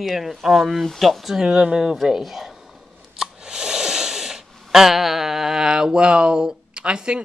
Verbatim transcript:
on Doctor Who the movie. Uh, well, I think